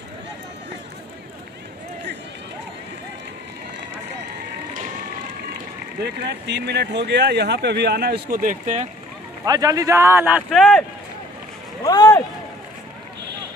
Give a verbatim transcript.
देख रहे हैं तीन मिनट हो गया, यहाँ पे अभी आना है, इसको देखते हैं। आ जल्दी जा, लास्ट से। ओए